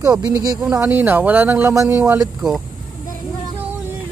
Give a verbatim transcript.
ko, binigay ko na kanina. Wala nang laman ng wallet ko.